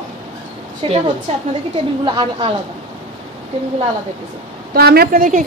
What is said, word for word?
সেটা হচ্ছে আপনাদেরকে টেবিলগুলো আলাদা টেবিলগুলো আলাদা কিছু। তো আমি আপনাদেরকে